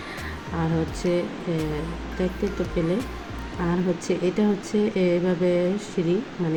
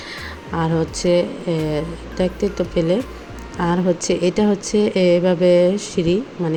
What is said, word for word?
আর হচ্ছে দেখতে তো পেলে। আর হচ্ছে এটা হচ্ছে এভাবে সিঁড়ি, মানে